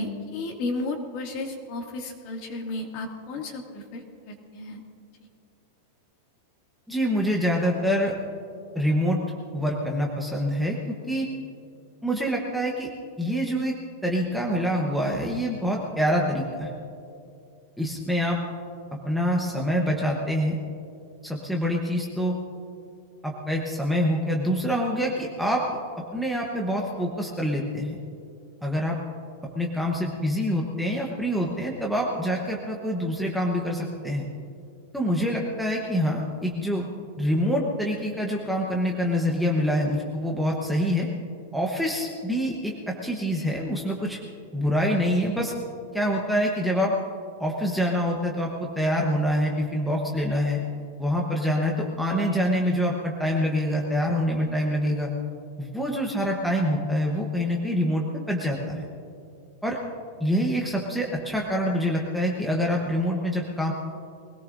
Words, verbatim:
कि remote versus office culture में आप कौन-सा प्रेफ़र करते हैं? जी। जी, मुझे ज़्यादातर रिमोट वर्क करना पसंद है क्योंकि मुझे लगता है कि ये जो एक तरीका मिला हुआ है, ये बहुत प्यारा तरीका है। इसमें आप अपना समय बचाते हैं। सबसे बड़ी चीज़ तो आपका एक समय हो गया, दूसरा हो गया कि आप अपने आप में बहुत फ़ोकस कर लेते हैं। अगर आप अपने काम से बिज़ी होते हैं या फ्री होते हैं, तब आप जाके अपना कोई दूसरे काम भी कर सकते हैं। तो मुझे लगता है कि हाँ, एक जो रिमोट तरीके का जो काम करने का नज़रिया मिला है मुझको, वो बहुत सही है। ऑफ़िस भी एक अच्छी चीज़ है, उसमें कुछ बुराई नहीं है। बस क्या होता है कि जब आप ऑफ़िस जाना होता है तो आपको तैयार होना है, टिफ़िन बॉक्स लेना है, वहाँ पर जाना है, तो आने-जाने में जो आपका टाइम लगेगा, तैयार होने में टाइम लगेगा, वो जो सारा टाइम होता है, वो कहीं न कहीं रिमोट में बच जाता है। और यही एक सबसे अच्छा कारण मुझे लगता है कि अगर आप रिमोट में जब काम